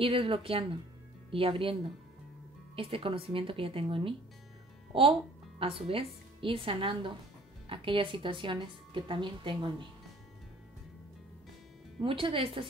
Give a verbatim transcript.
ir desbloqueando y abriendo este conocimiento que ya tengo en mí, o a su vez ir sanando aquellas situaciones que también tengo en mí. Muchas de estas